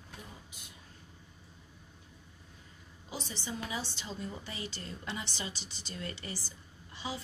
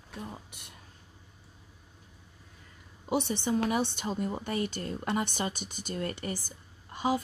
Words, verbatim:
got... Also, someone else told me what they do, and I've started to do it, is half